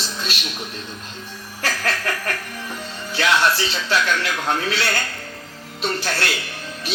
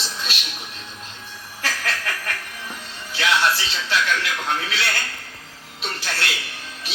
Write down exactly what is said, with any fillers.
कृष्ण को दे दो भाई। क्या हंसी ठट्टा करने को हम ही मिले हैं? तुम ठहरे